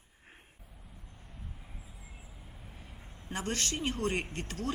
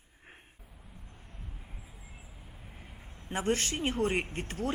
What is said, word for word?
На вершині гори відтворюється